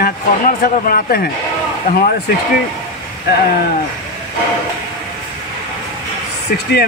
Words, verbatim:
यहाँ कॉर्नर से अगर बनाते हैं तो हमारे सिक्सटी सिक्सटी